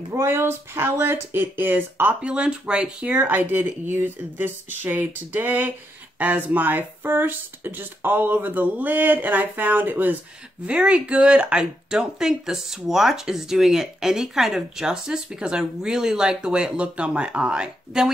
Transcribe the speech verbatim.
Royals palette. It is Opulent right here. I did use this shade today as my first, just all over the lid, and I found it was very good. I don't think the swatch is doing it any kind of justice because I really like the way it looked on my eye. Then we